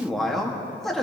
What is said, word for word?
Meanwhile, let us